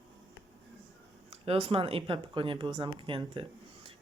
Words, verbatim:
Rossmann i Pepco nie był zamknięty.